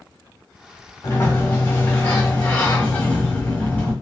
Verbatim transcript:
(no speech)